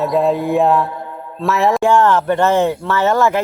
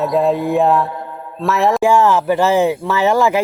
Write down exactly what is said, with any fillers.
লাগাইয়া মায়া বেটায় মায়া লাগাই